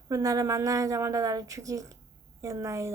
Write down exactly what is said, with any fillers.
그리고 나를 만나자마자 나를 죽이었나이다.